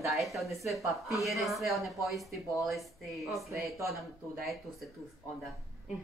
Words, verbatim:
Dajete one sve papire, aha, sve one povijesti, bolesti, okay, sve to nam tu daje, tu se tu onda